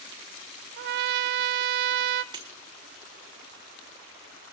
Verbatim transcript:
(no speech)